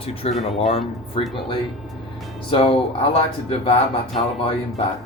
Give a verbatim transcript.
to trigger an alarm frequently. So I like to divide my tidal volume by